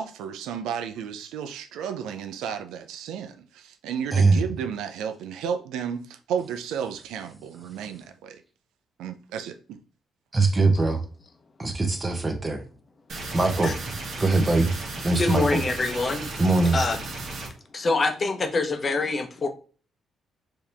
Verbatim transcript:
offer somebody who is still struggling inside of that sin. And you're to give them that help and help them hold themselves accountable and remain that way. And that's it. That's good, bro. That's good stuff right there. Michael, go ahead, buddy. Thanks, good morning, Michael. Everyone. Good morning. Uh, so I think that there's a very important